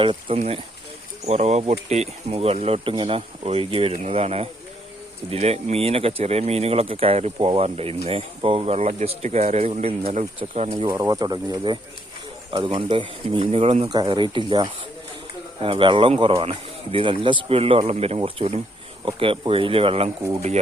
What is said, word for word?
സ്ഥലത്തുനിന്ന് ഉറവ പൊട്ടി മുകളിലോട്ട് ഇങ്ങനെ ഒഴുകി വരുന്നതാണ്. ഇതിൽ മീനൊക്കെ ചെറിയ മീനുകളൊക്കെ കയറി പോവാറുണ്ട്. ഇന്ന് ഇപ്പോൾ വെള്ളം ജസ്റ്റ് കയറിയത് കൊണ്ട് ഇന്നലെ ഉച്ചക്കാണ് ഈ ഉറവ തുടങ്ങിയത്. അതുകൊണ്ട് മീനുകളൊന്നും കയറിയിട്ടില്ല. വെള്ളം കുറവാണ്. ഇത് നല്ല സ്പീഡിൽ വെള്ളം വരും. കുറച്ചുകൂടി ഒക്കെ പുഴയിൽ വെള്ളം കൂടിയ